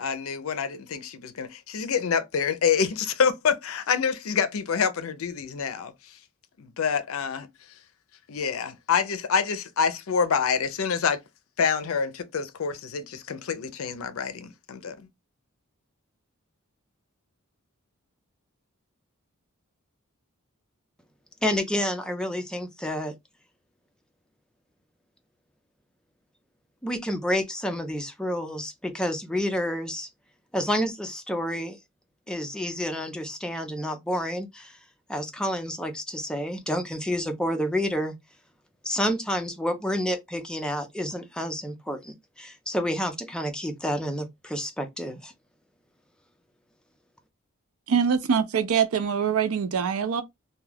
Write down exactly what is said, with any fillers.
I knew one, I didn't think she was going to, she's getting up there in age, so I know she's got people helping her do these now. But, uh, yeah, I just, I just, I swore by it. As soon as I found her and took those courses, it just completely changed my writing. I'm done. And again, I really think that we can break some of these rules because readers, as long as the story is easy to understand and not boring, as Collins likes to say, don't confuse or bore the reader. Sometimes what we're nitpicking at isn't as important. So we have to kind of keep that in the perspective. And let's not forget that when we're writing dialogue,